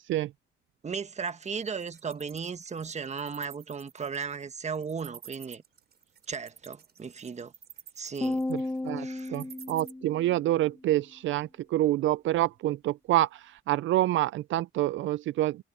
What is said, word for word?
sì. Mi strafido, io sto benissimo, cioè non ho mai avuto un problema che sia uno, quindi certo, mi fido. Sì. Perfetto, ottimo. Io adoro il pesce anche crudo, però appunto qua a Roma, intanto eh, situa-